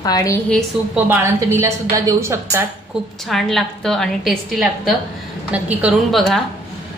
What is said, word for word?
आणि हे सूप बाळंतणीला सुद्धा देऊ शकतात, खूप छान लागतं आणि टेस्टी लागतं, नक्की करून बघा।